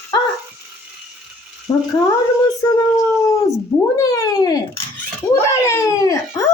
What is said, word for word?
Ah! Bakar mısınız? Bu ne? Bu ne? Ah!